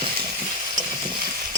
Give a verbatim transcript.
(no speech)